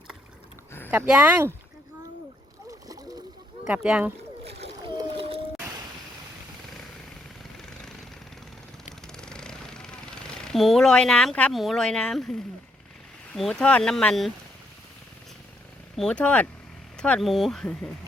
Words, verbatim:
กลับยังกลับยังหมูลอยน้ำครับหมูลอยน้ำหมูทอดน้ำมันหมูทอดทอดหมู